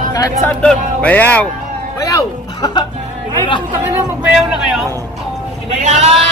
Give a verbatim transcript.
Kahit saan doon. Bayaw. Bayaw. Ay, puta ka na, magbayaw na kayo. Bayaw.